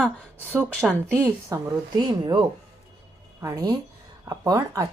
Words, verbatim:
सुख शांती समृद्धी मिळो. आणि आपण